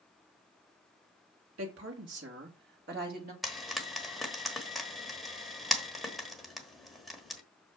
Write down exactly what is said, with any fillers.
Beg pardon, sir, but I did not...